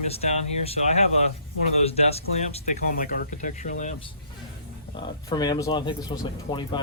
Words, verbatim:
this down here. So I have a one of those desk lamps. They call them like architecture lamps uh, from Amazon. I think this one's like twenty-five